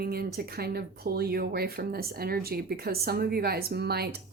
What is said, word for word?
in to kind of pull you away from this energy, because some of you guys might